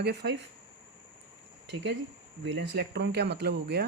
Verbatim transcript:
आगे फाइव। ठीक है जी, वैलेंस इलेक्ट्रॉन क्या मतलब हो गया,